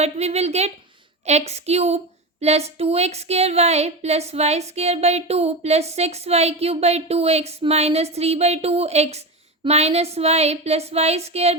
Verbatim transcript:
But we will get x cube plus two x square y plus y square by two plus six y cube by two x minus three by two x minus y plus y square